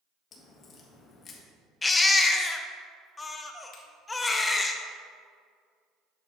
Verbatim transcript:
(no speech)